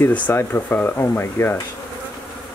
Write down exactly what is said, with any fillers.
See the side profile. Oh my gosh.